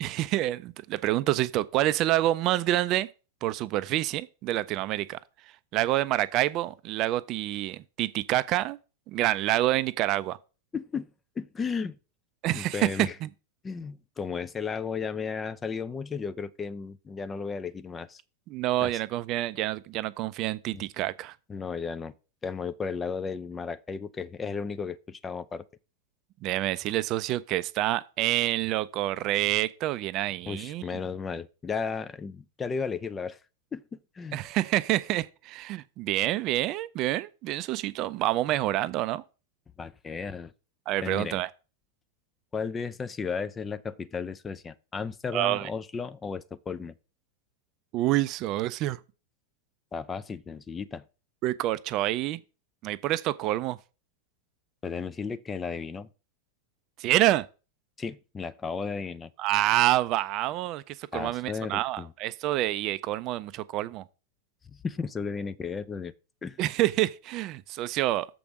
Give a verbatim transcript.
Le pregunto, Sosito, ¿cuál es el lago más grande por superficie de Latinoamérica? ¿Lago de Maracaibo, lago Ti- Titicaca, Gran Lago de Nicaragua? Bueno, como ese lago ya me ha salido mucho, yo creo que mm, ya no lo voy a elegir más. No, ya Así, no confía, ya no, ya no confía en Titicaca. no, ya no. Te me voy por el lago del Maracaibo, que es el único que he escuchado aparte. Déjeme decirle, socio, que está en lo correcto. Bien Uy, ahí. menos mal. Ya, ya lo iba a elegir, la verdad. Bien, bien, bien, bien, socito. Vamos mejorando, ¿no? Va que vean. A ver, Pues mire, pregúntame. ¿cuál de estas ciudades es la capital de Suecia? ¿Ámsterdam, Ay. Oslo o Estocolmo? Uy, socio. Está fácil, sencillita. Me corchó ahí. Me voy por Estocolmo. Pueden decirle que la adivinó. ¿Sí era? Sí, la acabo de adivinar. Ah, vamos, que Estocolmo a La mí me sonaba. suerte. Esto de y de colmo, de mucho colmo. Eso que tiene que ver, socio. Socio,